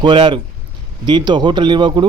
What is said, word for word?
కోరారు. దీంతో హోటల్ నిర్వాహకుడు